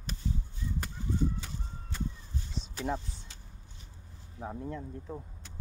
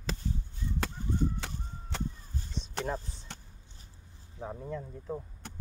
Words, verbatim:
Spinach. Dami niyan dito.